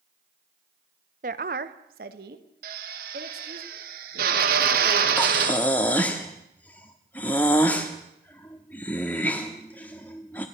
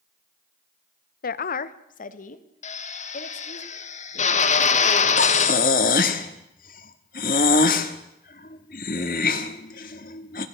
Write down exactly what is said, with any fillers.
There are, said he. Inexcusable. Uh, uh, mm.